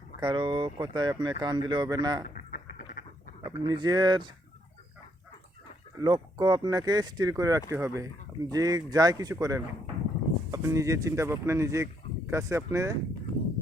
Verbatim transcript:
কারো কথায় আপনি কান দিলে হবে না। আপনি নিজের লক্ষ্য আপনাকে স্থির করে রাখতে হবে। আপনি যে যাই কিছু করেন আপনি নিজের চিন্তা ভাবনা নিজের কাছে আপনি